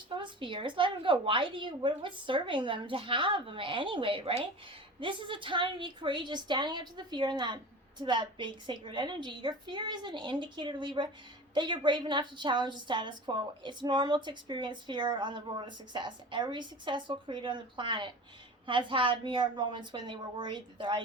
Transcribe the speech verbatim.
those fears. Let them go. Why do you, what, what's serving them to have them anyway, right? This is a time to be courageous, standing up to the fear and that, to that big sacred energy. Your fear is an indicator, Libra, that you're brave enough to challenge the status quo. It's normal to experience fear on the road to success. Every successful creator on the planet has had mirrored moments when they were worried that their